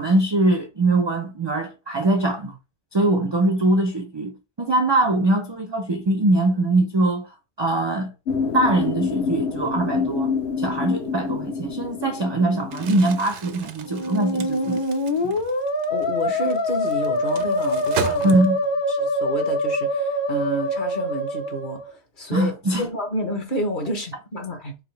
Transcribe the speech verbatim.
我们是因为我女儿还在长嘛，所以我们都是租的雪具。在加拿大我们要租一套雪具，一年可能也就呃，大人的雪具也就二百多，小孩儿就一百多块钱，甚至再小一点儿小孩儿一年八十多块钱、九十块钱就租。我我是自己有装非常多，嗯，是所谓的就是，呃，差生文具多，所以这方面的费用我就是买不来。